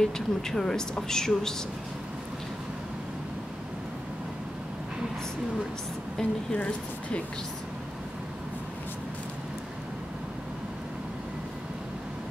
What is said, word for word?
materials of shoes. And here's the text.